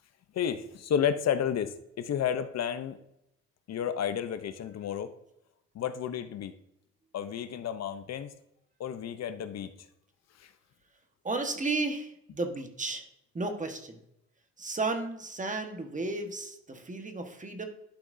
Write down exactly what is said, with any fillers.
Hey, so let's settle this. If you had a plan your ideal vacation tomorrow, what would it be? A week in the mountains or week at the beach? Honestly, the beach. No question. Sun, sand, waves, the feeling of freedom.